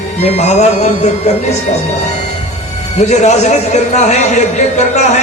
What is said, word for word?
मैं महाभारत युद्ध कर नहीं पाऊंगा, मुझे राजनीति करना है, यज्ञ करना है,